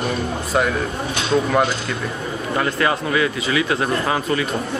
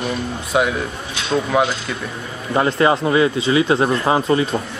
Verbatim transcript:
bom vsaj to pomaga ekipi. Danes te jasno vedeti, želite za reprezentanco v Litvo?